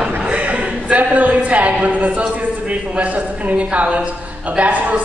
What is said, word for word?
Definitely tagged with an associate's degree from Westchester Community College, a bachelor's